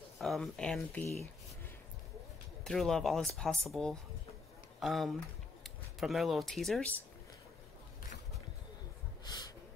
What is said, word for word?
um, and the Through Love All Is Possible um, from their little teasers.